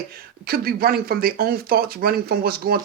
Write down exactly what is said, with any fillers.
could be running from their own thoughts, running from what's going